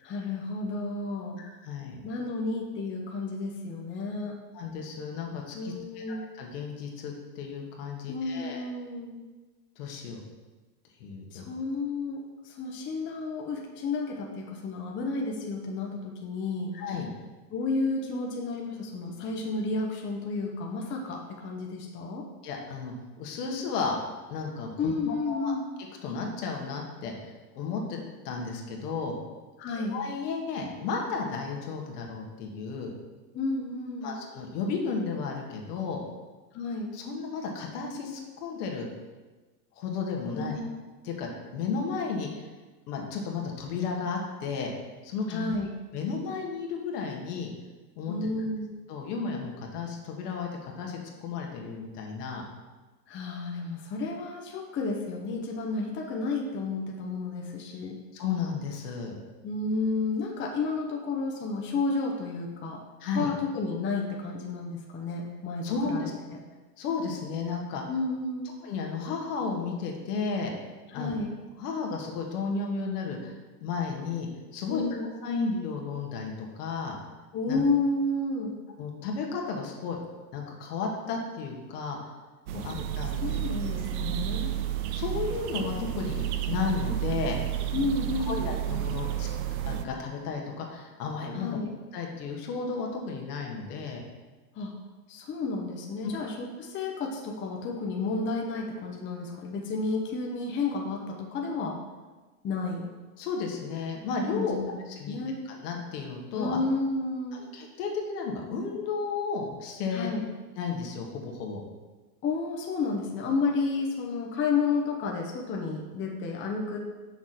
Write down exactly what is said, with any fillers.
なるほど。はい。なのにっていう感じですよね。なんです。なんか突うきつけらん。れた現実っていう感じうでーん。どうしようっていう状そ況。のその診断をう診断受けたっていうか、その危ないですよってなった時に、はい。どういう気持ちになりました？その最初のリアクションというか、まさかって感じでした？いや、あの、薄々はなんかこのまうんうんうん。ま行くとなっちゃうなって思ってたんですけど、とはい。はいえ、まだ大丈夫だろうっていううんうま、ん。その予備軍ではあるけど、はい。そんなまだ片足突っ込んでるほどでもないっうん。ていうか、目の前に、ま、ちょっとまだ扉があって、その扉はい。目の前にいるぐらいに思うってたんですーん。けど、よもやもう片足扉を開いて片足突っ込まれてるみたいな。はあ、でもそれはショックですよね。一番なりたくないって思ってたものですし。そうなんです。うーん、なんか今のところその症状というかはい。は特にないって感じなんですかね？前と比そうですべて。そうですね、なんか、うんうん。特にあの母を見てて、あのはい。母がすごい糖尿病になる前に、すごい炭うん。酸飲料を飲んだりとか、おなんお。あの食べ方がすごいなんか変わったっていうか、あったんですそうなんですね。そういうのは特にないので、うんうん。濃い味のものしあが食べたいとか、甘いものがはい。食べたいっていう衝動は特にないのであ、そうなんですね。うん。じゃあ食生活とかは特に問題ないって感じなんですかね？別に急に変化があったとかではないそうですね。ま、量を食感じなんですべ過ぎてるね。かなっていうのうと、あと、あのーん。決定的なのが運動をしてはい。ないんですよ、ほぼほぼ。ああ、そうなんですね。あんまりその買い物とかで外に出て歩く